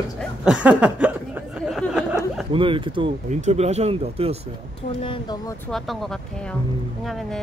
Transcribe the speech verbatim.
오늘 이렇게 또 인터뷰를 하셨는데 어떠셨어요? 저는 너무 좋았던 것 같아요. 음. 왜냐면은